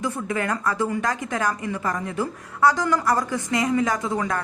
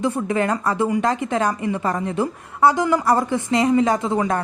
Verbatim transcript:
Food വേണം, അത് ഉണ്ടാക്കി തരാം എന്ന് പറഞ്ഞതും അതൊന്നും അവർക്ക് സ്നേഹമില്ലാത്തത് കൊണ്ടാണ്.